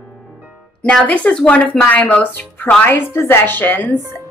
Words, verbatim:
Now this is one of my most prized possessions.